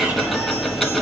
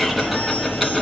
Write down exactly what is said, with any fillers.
(no speech)